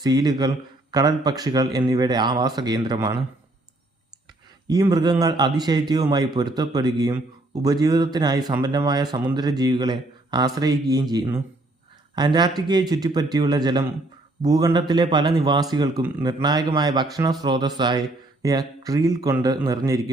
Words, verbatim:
സീലുകൾ, കടൽ പക്ഷികൾ എന്നിവയുടെ ആവാസ കേന്ദ്രമാണ്. ഈ മൃഗങ്ങൾ അതിശൈത്യവുമായി പൊരുത്തപ്പെടുകയും ഉപജീവിതത്തിനായി സമ്പന്നമായ സമുദ്രജീവികളെ ആശ്രയിക്കുകയും ചെയ്യുന്നു. അന്റാർട്ടിക്കയെ ചുറ്റിപ്പറ്റിയുള്ള ജലം ഭൂഖണ്ഡത്തിലെ പല നിവാസികൾക്കും നിർണായകമായ ഭക്ഷണ സ്രോതസ്സായ ക്രീൽ കൊണ്ട് നിറഞ്ഞിരിക്കുന്നു.